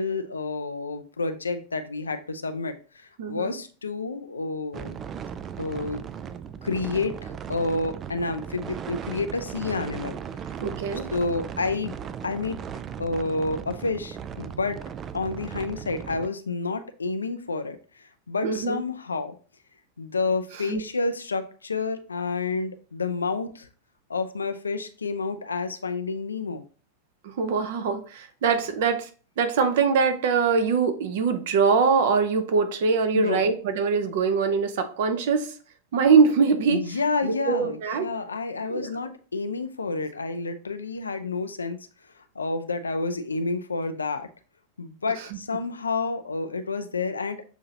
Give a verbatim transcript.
uh, project that we had to submit Mm-hmm. was to uh, uh, create uh, an amphibian, uh, create a sea animal. Okay. So I I made uh, a fish, but on the hindsight, I was not aiming for it. But Mm-hmm. somehow the facial structure and the mouth of my fish came out as Finding Nemo. Wow, that's that's that's something that uh, you you draw or you portray or you write No. whatever is going on in your subconscious mind maybe Yeah, before yeah, that. yeah. I, I was not aiming for it. I literally had no sense of that I was aiming for that. But somehow uh, it was there. And